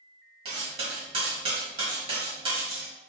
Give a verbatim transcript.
(no speech)